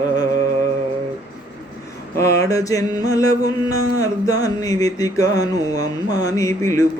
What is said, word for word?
ఆడ జన్మల ఉన్న అర్థాన్ని వెతికాను అమ్మా నీ పిలుపు